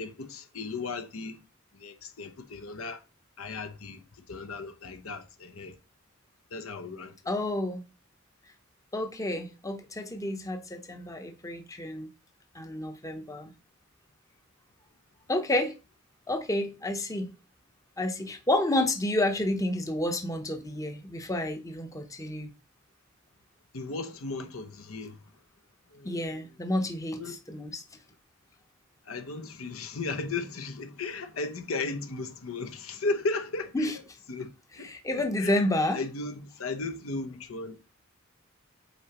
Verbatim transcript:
dem put a lower day next, then put another higher day, put another lo- like that. Ehen. That's how we run. Oh, okay. Okay. thirty days had September, April, June, and November. Okay. Okay. I see. I see. What month do you actually think is the worst month of the year before I even continue? The worst month of the year. Yeah, the month you hate the most. I don't really I don't really I think I hate most months. So Even I December? don't I don't know which one.